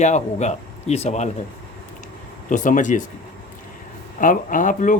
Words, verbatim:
क्या होगा, ये सवाल है, तो समझिए इसकी। अब आप लोग